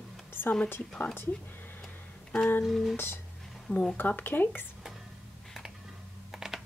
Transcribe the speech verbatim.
Summer Tea Party, and more cupcakes.